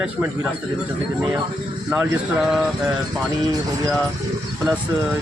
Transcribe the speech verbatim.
Refreshment ਵੀ ਰਸਤੇ ਦੇ ਵਿੱਚ ਅਸੀਂ ਦਿੰਦੇ ਹਾਂ। ਨਾਲ ਜਿਸ ਤਰ੍ਹਾਂ ਪਾਣੀ ਹੋ ਗਿਆ, ਪਲੱਸ